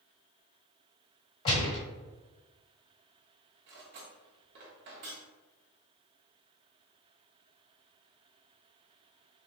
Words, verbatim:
(no speech)